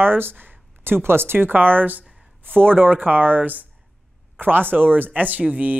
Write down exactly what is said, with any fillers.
cars, two plus two cars, four-door cars, crossovers, S U Vs.